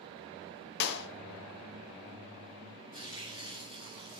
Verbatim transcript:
(no speech)